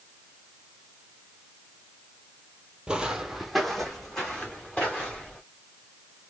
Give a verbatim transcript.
(no speech)